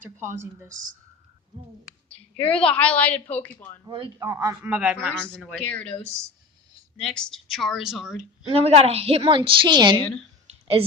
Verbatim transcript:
After pausing this. Here are the highlighted Pokemon. Well, oh, my bad, First, my arm's in the way. Gyarados. Next, Charizard. And then we got a Hitmonchan. Chan.